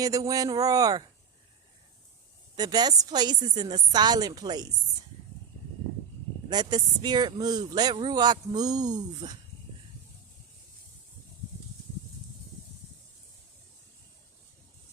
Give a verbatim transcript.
Hear the wind roar. The best place is in the silent place. Let the spirit move. Let Ruach move.